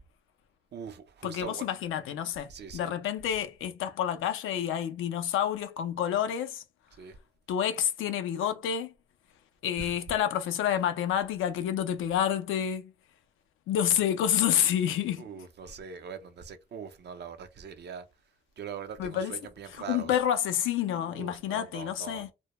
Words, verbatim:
Uf, Porque justo, vos bueno. imagínate, no sé, Sí, de sí, repente estás por la calle y hay dinosaurios con colores, sí. tu ex tiene bigote, eh, está la profesora de matemática queriéndote pegarte, no sé, cosas así. Uf, no sé, bueno, no sé. Uf, no, la verdad que sería. Yo la verdad Me tengo un parece sueño bien un raro. perro asesino, Uf, no, imagínate, no, no no. sé.